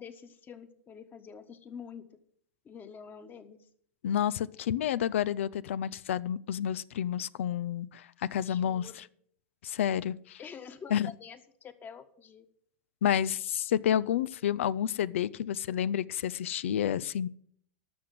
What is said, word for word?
desses filmes que ele fazia, eu assisti muito. E Rei Leão é um deles. Nossa, que medo agora de eu ter traumatizado os meus primos com A Casa Juro. Monstro. Sério. Eles não podem assistir até hoje. Mas você tem algum filme, algum C D que você lembra que você assistia, assim,